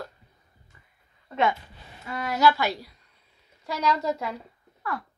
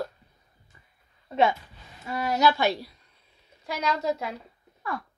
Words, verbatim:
Okay, uh, now pay. Ten out of ten. Oh.